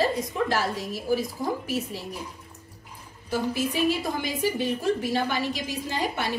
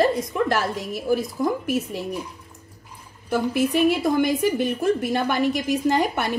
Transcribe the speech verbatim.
इसको डाल देंगे और इसको हम पीस लेंगे। तो हम पीसेंगे तो हमें इसे बिल्कुल बिना पानी के पीसना है, पानी